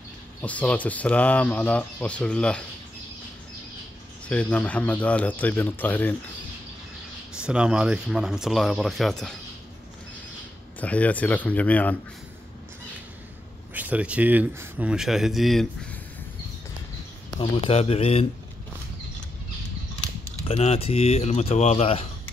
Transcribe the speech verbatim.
والصلاة والسلام على رسول الله سيدنا محمد وآله الطيبين الطاهرين. السلام عليكم ورحمة الله وبركاته. تحياتي لكم جميعا مشتركين ومشاهدين ومتابعين قناتي المتواضعة.